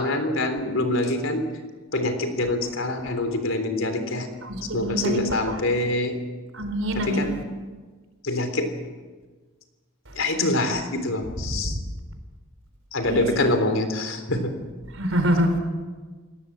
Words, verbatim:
kan, belum lagi kan penyakit zaman sekarang, aduh nauzubillah min dzalik ya, semoga sih nggak sampai. Amin. Tapi kan penyakit ya itulah gitu loh, agak deg-degan ngomongnya tuh.